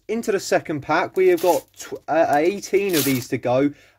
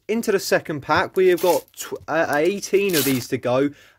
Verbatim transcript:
into the second pack. We have got uh, eighteen of these to go.